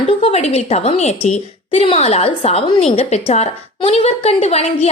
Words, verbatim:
வடிவில் தவம் ஏற்றி திருமாலால் சாபம் நீங்க பெற்றார். முனிவர் கண்டு வணங்கிய